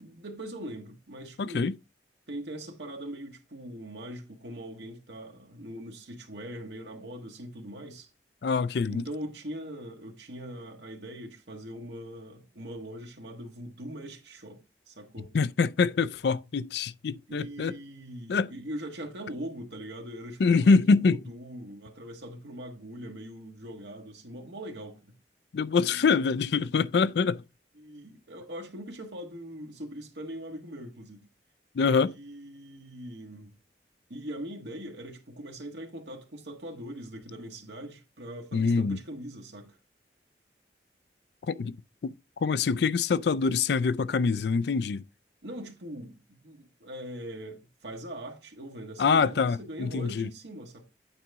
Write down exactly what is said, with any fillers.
Depois eu lembro, mas tipo, Ok. tem, tem essa parada meio tipo mágico, como alguém que tá no, no streetwear, meio na moda assim, e tudo mais. Ah, ok. Então eu tinha, eu tinha a ideia de fazer uma, uma loja chamada Voodoo Magic Shop, sacou? Forte. E, e eu já tinha até logo, tá ligado? Era tipo um boneco voodoo atravessado por uma agulha, meio jogado, assim, mó, mó legal, cara. Eu boto fé, velho. E eu, eu acho que eu nunca tinha falado sobre isso pra nenhum amigo meu, inclusive. Aham. E, e a minha ideia era, tipo, começar a entrar em contato com os tatuadores daqui da minha cidade pra fazer estampa de Hum. camisa, saca? Co- Como assim? O que que os tatuadores têm a ver com a camisa? Eu não entendi. Não, tipo, é, faz a arte, eu vendo essa Ah, imagem e você tá. ganha royalties em Entendi. cima, saca?